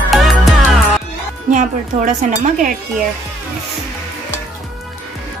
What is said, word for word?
यहाँ पर थोड़ा सा नमक ऐड किया है।